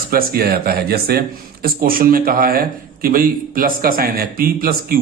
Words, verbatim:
Express किया जाता है। जैसे इस क्वेश्चन में कहा है कि भाई प्लस का साइन है, P प्लस Q